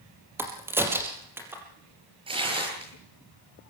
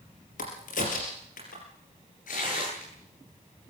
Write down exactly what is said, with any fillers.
(no speech)